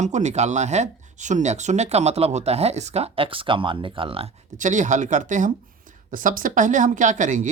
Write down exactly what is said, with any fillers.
हमको निकालना है शून्यक। शून्यक का मतलब होता है इसका x का मान निकालना है। तो चलिए हल करते हैं हम। तो सबसे पहले हम क्या करेंगे,